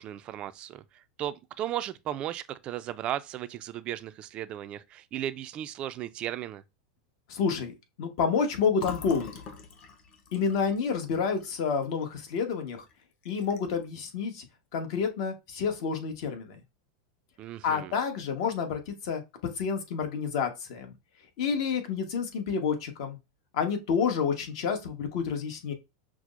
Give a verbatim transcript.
информацию, то кто может помочь как-то разобраться в этих зарубежных исследованиях или объяснить сложные термины? Слушай, ну помочь могут онкологи. Именно они разбираются в новых исследованиях и могут объяснить конкретно все сложные термины. А Мгм. также можно обратиться к пациентским организациям или к медицинским переводчикам. Они тоже очень часто публикуют разъяснения.